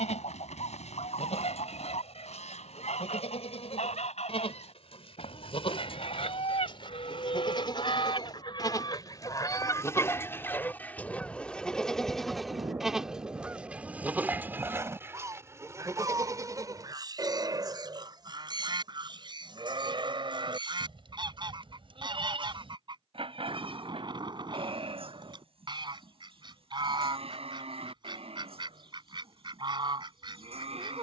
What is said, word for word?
(no speech)